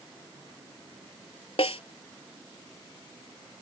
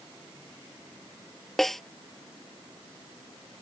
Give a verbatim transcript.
(no speech)